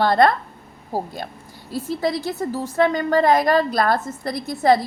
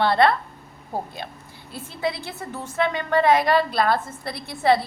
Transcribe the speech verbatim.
हमारा हो गया। इसी तरीके से दूसरा मेंबर आएगा, ग्लास इस तरीके से